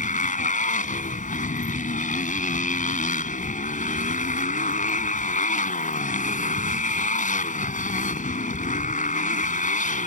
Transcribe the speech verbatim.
(no speech)